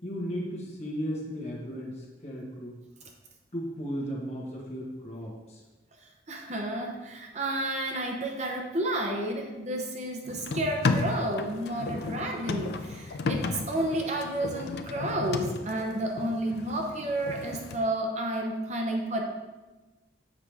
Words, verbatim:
You need to seriously avoid scarecrow to pull the mobs of your crops. and I think I replied, "This is the scarecrow, not a dragon. It's only arrows and crows, and the only mob here is the I'm planning for